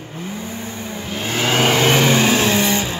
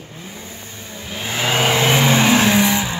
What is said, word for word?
(no speech)